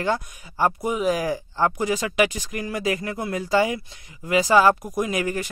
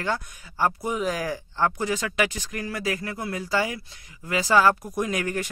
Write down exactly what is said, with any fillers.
आपको आपको जैसा टच स्क्रीन में देखने को मिलता है वैसा आपको कोई नेविगेशन